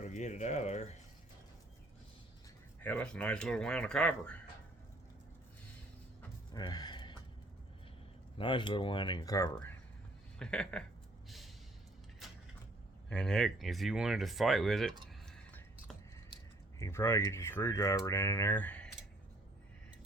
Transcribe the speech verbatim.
Get it out of there. Hell, that's a nice little wound of copper. Yeah. Nice little winding of copper. And heck, if you wanted to fight with it, you can probably get your screwdriver down in there